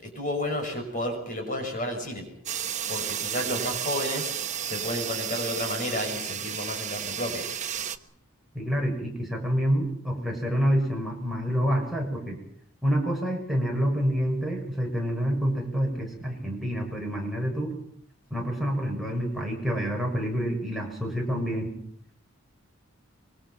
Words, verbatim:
Estuvo bueno poder que lo puedan llevar al cine, porque quizás los más jóvenes se pueden conectar de otra manera y sentirlo más en carne propia. Sí, claro, y, y quizás también ofrecer una visión más, más global, ¿sabes? Porque una cosa es tenerlo pendiente, o sea, y tenerlo en el contexto de que es Argentina, pero imagínate tú, una persona, por ejemplo, de mi país que vaya a ver la película y, y la asocie también